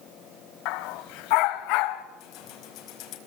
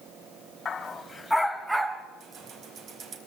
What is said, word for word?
(no speech)